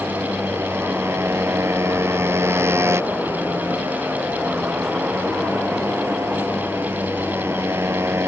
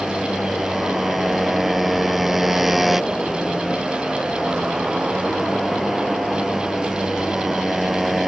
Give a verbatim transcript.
(no speech)